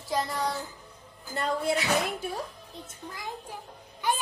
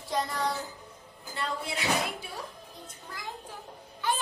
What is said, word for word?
channel. Now we are going to. It's my turn.